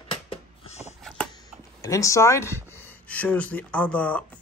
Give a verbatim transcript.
And inside shows the other